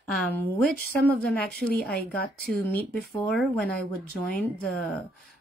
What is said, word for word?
um, which some of them actually I got to meet before when I would join the